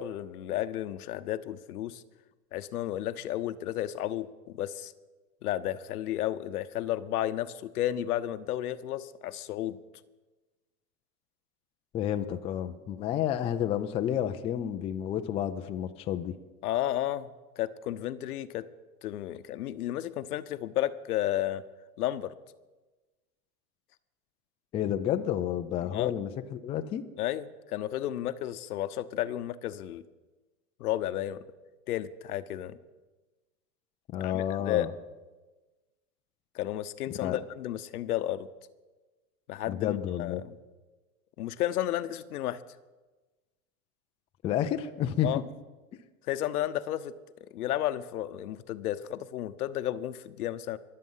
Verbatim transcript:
لاجل المشاهدات والفلوس، بحيث ان هو ما يقولكش اول ثلاثه يصعدوا وبس، لا ده يخلي او ده يخلي اربعه ينافسوا تاني بعد ما الدوري يخلص على الصعود. فهمتك اه، ما هي هتبقى مسلية وهتلاقيهم بيموتوا بعض في الماتشات دي. اه اه كانت كونفنتري كانت، كان مين اللي ماسك كونفنتري؟ خد بالك آه لامبرت. ايه ده بجد؟ هو بقى هو اللي اه ماسكها دلوقتي؟ ايوه كان واخدهم من المركز ال سبعتاشر، طلع بيهم المركز الرابع باين ولا التالت حاجه كده. عامل اداء. اه. كانوا ماسكين لا ساندرلاند مسحين بيها الارض لحد بجد والله. ما. المشكله ان ساندرلاند كسبت اتنين واحد. في الاخر. اه هي ساندرلاند خطفت، بيلعبوا على الانفرا- المرتدات، خطفوا مرتده جابوا جون في الدقيقه مثلا